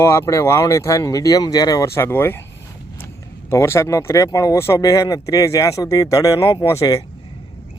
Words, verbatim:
આપણે વાવણી થાય ને મીડિયમ જ્યારે વરસાદ હોય તો વરસાદનો ત્રે પણ ઓછો બેહે ને ત્રે જ્યાં સુધી ધડે ન પહોંચે